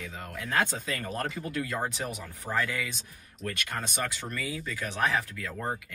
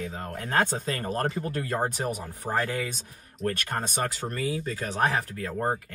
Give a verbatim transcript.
though, and that's a thing. A lot of people do yard sales on Fridays, which kind of sucks for me because I have to be at work.